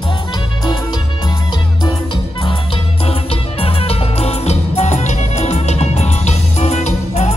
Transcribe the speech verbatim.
(no speech)